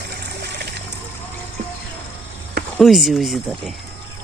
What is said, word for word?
ওই যে ওই যে ধরে